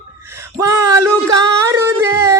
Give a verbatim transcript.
పాలు కారు